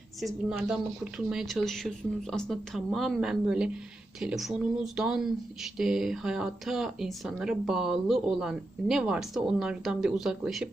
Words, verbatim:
Siz bunlardan mı kurtulmaya çalışıyorsunuz? Aslında tamamen böyle telefonunuzdan işte hayata, insanlara bağlı olan ne varsa onlardan bir uzaklaşıp